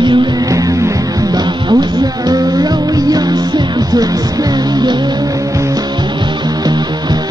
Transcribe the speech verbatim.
You remember, I was a royal young Santa Splendor.